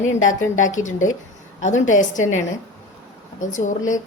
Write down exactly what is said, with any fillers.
ഉണ്ടാക്കി ഉണ്ടാക്കിയിട്ടുണ്ട്. അതും ടേസ്റ്റ് തന്നെയാണ്. അപ്പോൾ ചോറിൽ